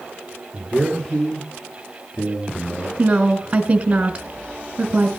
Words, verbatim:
You guarantee tail the mouth? No, I think not, replied